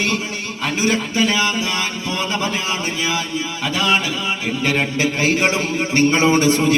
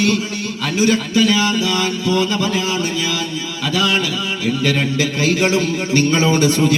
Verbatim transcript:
അനുരക്തനാകാൻ പോന്നവനാണ് ഞാൻ. അതാണ് എന്റെ രണ്ട് കൈകളും നിങ്ങളോട് സൂചി